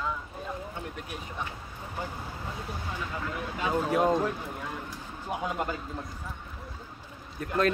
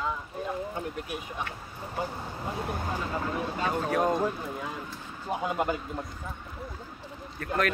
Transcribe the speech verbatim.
Ah, kami vacation ako. Mag-ito sana kami. Yo, yo. So ako lang babalik yung mag-isa. Deploy